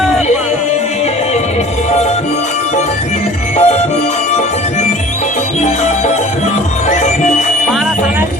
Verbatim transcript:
Para sana.